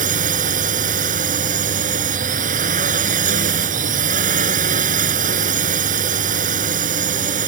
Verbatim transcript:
(no speech)